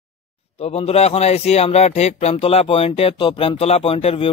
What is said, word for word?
তো বন্ধুরা এখন আইছি আমরা ঠিক প্রেমতলা পয়েন্টে। তো প্রেমতলা পয়েন্টের ভিউ